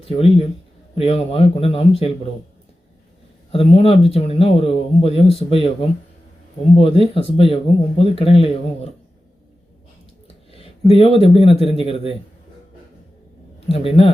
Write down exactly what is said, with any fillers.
ஒளியில் ஒரு யோகமாக கொண்டு நாம் செயல்படுவோம். அது மூணாவது பிரிச்சம் பண்ணிங்கன்னா ஒரு ஒம்பது யோகம் சுபயோகம், ஒம்பது அசுப யோகம், ஒம்பது கிடநிலை யோகம் வரும். இந்த யோகத்தை எப்படிங்க நான் தெரிஞ்சுக்கிறது அப்படின்னா,